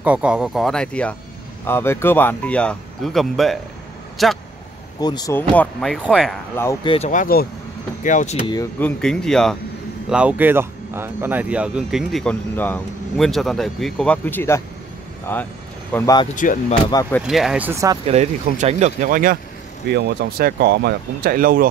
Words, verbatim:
Cỏ cỏ cỏ cỏ này thì à, à, về cơ bản thì à, cứ gầm bệ chắc, côn số ngọt, máy khỏe là ok cho bác rồi. Keo chỉ gương kính thì à, là ok rồi. Đấy, con này thì à, gương kính thì còn à, nguyên cho toàn thể quý cô bác quý chị đây. Đấy. Còn ba cái chuyện mà va quẹt nhẹ hay sứt sát cái đấy thì không tránh được nha các anh nhá. Vì một dòng xe cỏ mà cũng chạy lâu rồi.